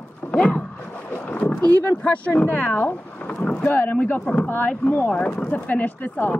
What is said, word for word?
Yeah. Even pressure now. Good, and we go for five more to finish this off.